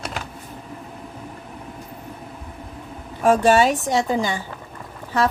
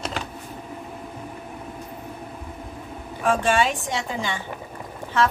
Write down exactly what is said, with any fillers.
Oh guys, eto na. Half